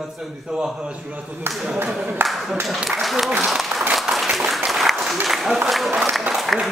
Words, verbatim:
წევდი ხევახევა შურასოთოს